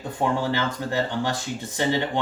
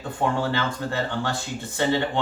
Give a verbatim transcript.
the formal announcement that unless she descended at one